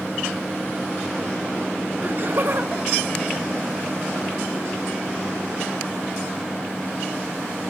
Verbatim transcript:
(no speech)